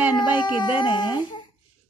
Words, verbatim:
Baik kita nih.